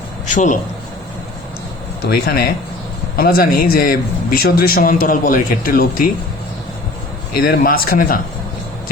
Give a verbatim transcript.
ষোলো। তো এখানে আমরা জানি যে বিসদৃশ সমান্তরাল বলের ক্ষেত্রে লব্ধি এদের মাঝখানে না,